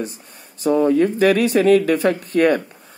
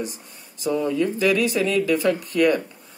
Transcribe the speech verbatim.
So if there is any defect here,